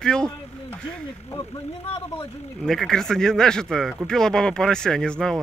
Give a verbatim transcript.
Купил. Джинник, вот, не надо было джинник. Мне, как говорится, не знаешь, это купила баба порося, не знала.